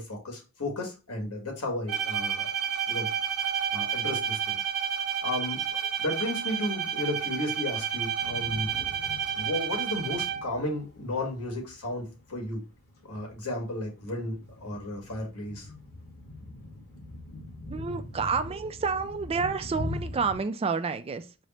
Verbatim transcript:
focus focus and uh, that's how I uh, you know uh, address this thing. um, that brings me to you know curiously ask you, um, wha- what is the most calming non-music sound for you? Uh, example like wind or uh, fireplace. Mm, calming sound. There are so many calming sound, I guess.